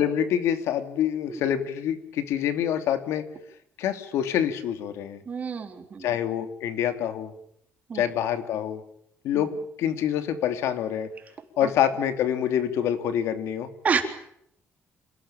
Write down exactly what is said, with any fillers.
Celebrity के साथ भी सेलिब्रिटी की चीजें भी और साथ में क्या सोशल इश्यूज हो रहे हैं, हुँ, हुँ, चाहे वो इंडिया का हो, हुँ, चाहे बाहर का हो, हुँ। लोग किन चीज़ों से परेशान हो रहे हैं और साथ में कभी मुझे भी चुगलखोरी करनी हो,